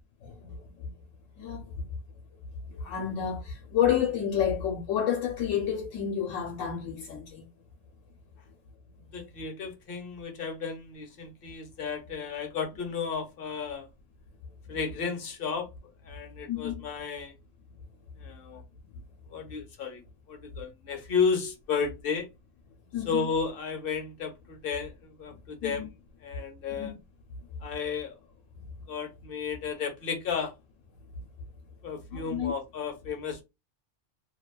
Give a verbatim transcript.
Yeah. And uh, what do you think? Like, what is the creative thing you have done recently? The creative thing which I've done recently is that uh, I got to know of a fragrance shop, and it was Mhm. my uh, what do you sorry what do you call nephew's birthday. Mhm. So I went up to them up to them, Mhm. and uh, I got made a replica Oh, perfume nice. of a famous